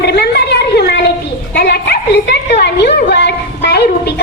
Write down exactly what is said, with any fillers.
Remember your humanity. Now let us listen to a new word by Rupika.